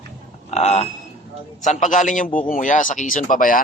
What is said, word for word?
Ah, saan pa galing yung buko mo ya? Sa Quezon pa ba yan?